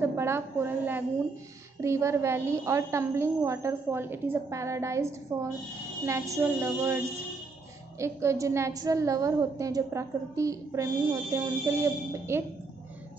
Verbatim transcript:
सबसे बड़ा coral lagoon, river valley और tumbling waterfall. It is a paradise for natural lovers. एक जो नेचुरल लवर होते हैं, जो प्रकृति प्रेमी होते हैं, उनके लिए एक